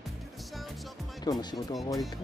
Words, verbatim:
今日の仕事が終わりか。